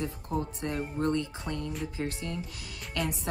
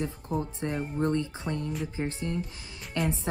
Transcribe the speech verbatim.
difficult to really clean the piercing. And so